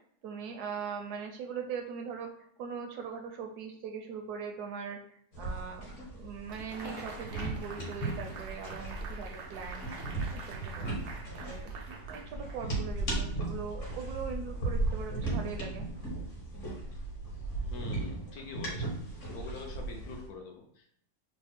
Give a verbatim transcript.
তুমি আ মানে সেগুলোতে তুমি ধরো কোনো ছোটখাটো শোপিস থেকে শুরু করে তোমার আ উম মানে এমনি শখের জিনিস বই-টই তারপরে আরো অনেক কিছু থাকবে প্ল্যান্টস ছোট, ছোট আর ছোট পট গুলো যেগুলো সেগুলো ওগুলো ইনক্লুড করে দিতে পারো বেশ ভালোই লাগে। হুম, ঠিকই বলেছো। ওগুলোও সব ইনক্লুড করে দেবো।